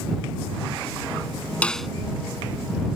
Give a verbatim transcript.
(no speech)